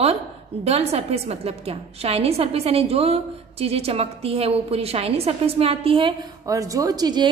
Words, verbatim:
और डल सरफेस मतलब क्या, शाइनी सरफेस यानी जो चीजें चमकती है वो पूरी शाइनी सरफेस में आती है, और जो चीजें